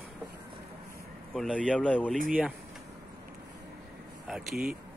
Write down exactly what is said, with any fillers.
con la Diabla de Bolivia. Aquí